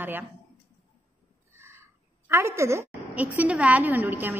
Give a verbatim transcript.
അറിയാം. അടുത്തത് എക്സിന്റെ വാല്യൂ കണ്ടുപിടിക്കാൻ